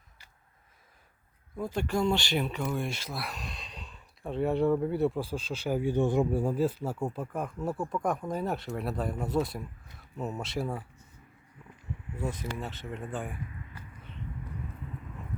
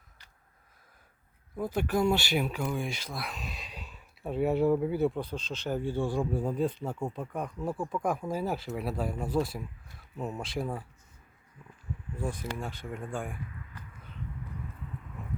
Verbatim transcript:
Ось така машинка вийшла. Кажу, я вже робив відео, просто що ще відео зроблю на диск, на ковпаках. На ковпаках вона інакше виглядає, вона зовсім, ну, машина зовсім інакше виглядає.